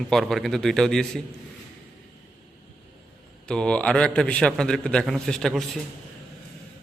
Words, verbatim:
পরপর কিন্তু দুইটাও দিয়েছি। তো আরও একটা বিষয় আপনাদের একটু দেখানোর চেষ্টা করছি।